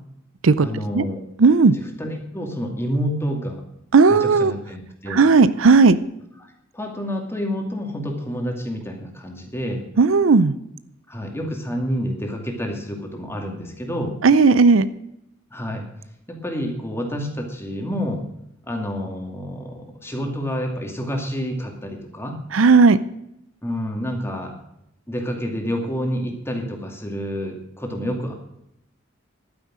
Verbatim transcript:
ていうことですね。あの、うん。うちふたりとその妹があめちゃくちゃ仲良くあ、て、はいはい。パートナーと妹もほんと友達みたいな感じで、うん。はい、よくさんにんで出かけたりすることもあるんですけど、ええええ。はい。やっぱりこう私たちも、あの、仕事がやっぱ忙しかったりとか、はい。うん、なんか出かけて旅行に行ったりとかすることもよく